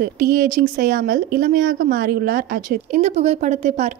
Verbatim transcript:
D ageing செய்யாமல் இளமையாக மாறியுள்ளார் அஜித். இந்த புகைப்படத்தை பார்க்க